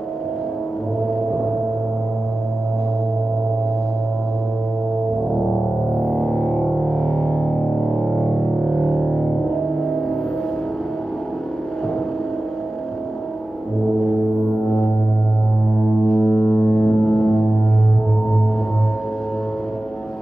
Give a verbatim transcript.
(no speech)